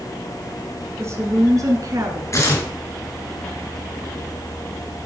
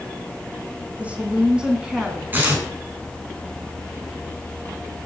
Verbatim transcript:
The saloons and cabarets